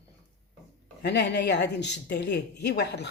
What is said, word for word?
انا هنايا غادي نشد عليه هي واحد